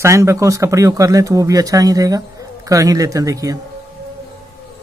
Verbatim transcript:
Sign बैकॉस का प्रयोग कर ले तो वो भी अच्छा ही रहेगा। कर ही लेते हैं, देखिए